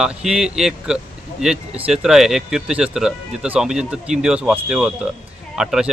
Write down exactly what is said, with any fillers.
ही एक जे क्षेत्र आहे एक तीर्थक्षेत्र जिथं स्वामीजींचं तीन दिवस वास्तव्य होतं अठराशे